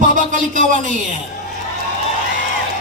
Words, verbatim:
बाबा कलिकावा नहीं है।